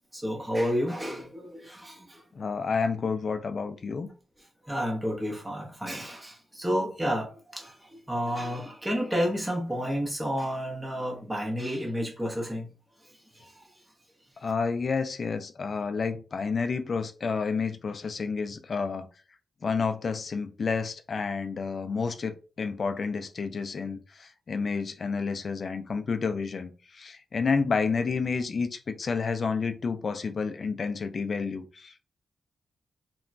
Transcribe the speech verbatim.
So, how are you? Uh, I am good. What about you? Yeah, I'm totally fine. Fine. So, yeah, uh, can you tell me some points on uh, binary image processing? Uh, yes, yes. Uh, like binary proce uh, image processing is uh, one of the simplest and uh, most i- important stages in image analysis and computer vision. In an binary image, each pixel has only two possible intensity value.